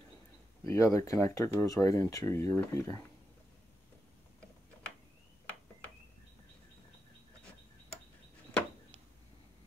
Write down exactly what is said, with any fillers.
The other connector goes right into your repeater.